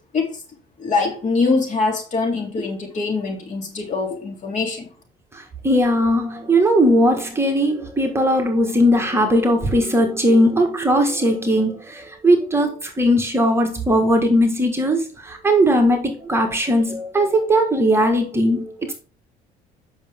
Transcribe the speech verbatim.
It's like news has turned into entertainment instead of information. Yeah, you know what's scary? People are losing the habit of researching or cross checking. We trust screenshots, forwarded messages, and dramatic captions as if they're reality. It's